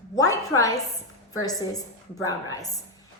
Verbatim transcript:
white rice versus brown rice.